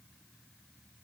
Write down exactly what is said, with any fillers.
(no speech)